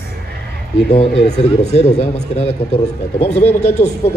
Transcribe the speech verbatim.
y no eh, ser groseros, ¿verdad? Más que nada con todo respeto. Vamos a ver, muchachos.